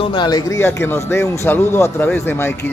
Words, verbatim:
Una alegría que nos dé un saludo a través de Mikey.